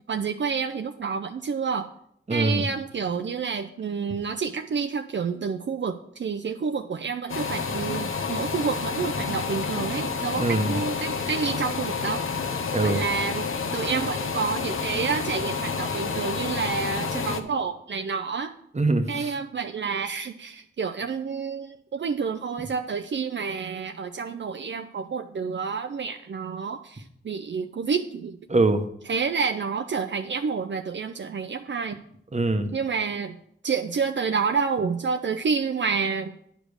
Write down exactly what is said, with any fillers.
Còn dưới quê em thì lúc đó vẫn chưa. Cái Ừ. um, kiểu như là ừm, nó chỉ cách ly theo kiểu từng khu vực, thì cái khu vực của em vẫn được phải mỗi khu vực vẫn được hoạt động bình thường ấy, đâu có cách Ừ. cách cách ly trong khu vực đâu. Vậy Ừ. là tụi em vẫn có những cái uh, trải nghiệm hoạt động bình thường như là chơi bóng rổ này nọ á. Ừ. Cái uh, vậy là kiểu em cũng bình thường thôi, cho tới khi mà ở trong đội em có một đứa mẹ nó bị Covid. Ừ. Thế là nó trở thành ép một và tụi em trở thành ép hai. Ừ. Nhưng mà chuyện chưa tới đó đâu, cho tới khi mà